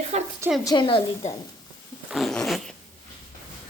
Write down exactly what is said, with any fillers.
ხართ ჩემ ჩენოლიდან.